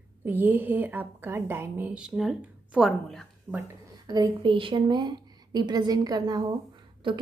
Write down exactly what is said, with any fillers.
तो ये है आपका डायमेंशनल फॉर्मूला। बट अगर इक्वेशन में रिप्रेजेंट करना हो तो